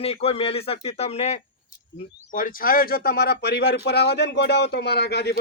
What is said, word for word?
नहीं कोई मेली शक्ति तमने પડછાયો જો તમારા પરિવાર ઉપર આવવા દે ને ગોડાઓ તો મારા ગાદી